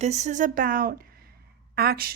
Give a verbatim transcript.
This is about actually